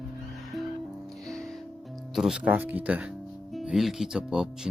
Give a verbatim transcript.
Truskawki te wilki, co poobcinane.